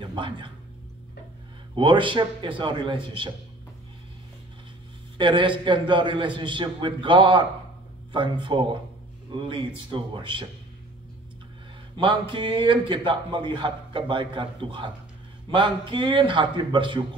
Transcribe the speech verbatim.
yang banyak. Worship is a relationship. It is in the relationship with God. Thankful leads to worship. Makin kita melihat kebaikan Tuhan, makin hati bersyukur.